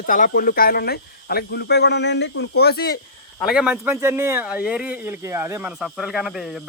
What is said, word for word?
చాలా పళ్ళు కాయలు ఉన్నాయి. అలాగే కులిపోయి కూడా ఉన్నాయండి, కొన్ని కోసి అలాగే మంచి మంచి అన్ని ఏరి వీళ్ళకి అదే మన సబ్స్క్రైబర్ అన్నది